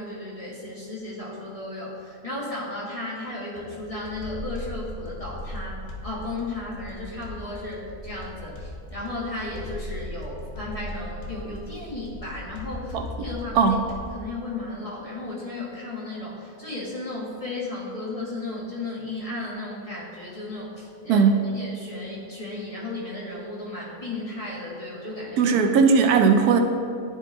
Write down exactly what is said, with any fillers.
对对对，写诗写小说都有。然后想到他他有一本书叫那个《恶社府的倒塌》啊崩塌，反正就差不多是这样子。然后他也就是有翻拍成有有电影吧，然后哦，这个的话估计哦。可能也会蛮老的。然后我之前有看过那种，就也是那种非常哥特式那种就那种阴暗的那种感觉，就那种呃有一嗯。点悬悬疑，然后里面的人物都蛮病态的，对，我就感觉就是根据爱伦坡的